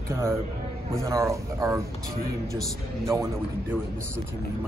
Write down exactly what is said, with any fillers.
kind of within our our team, just knowing that we can do it. This is a team that you might